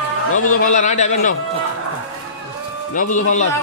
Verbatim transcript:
Nggak butuh panlar, ada kan no? Nggak butuh panlar.